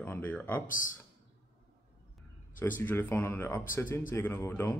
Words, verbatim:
under your apps. So it's usually found under the app settings, so you're gonna go down